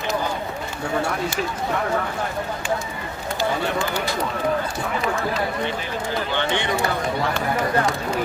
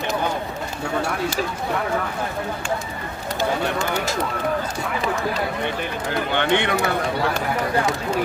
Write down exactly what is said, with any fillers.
Number ninety-six, Connor Knight. And number eighty-one, Tyler Pitt. I need him now. Linebacker, number twenty.